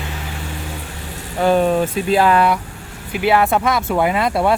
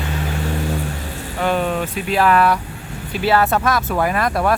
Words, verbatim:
เออ ซี บี อาร์ ซี บี อาร์ สภาพสวยนะแต่ว่า